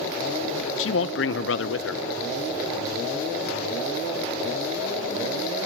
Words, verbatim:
She won't bring her brother with her.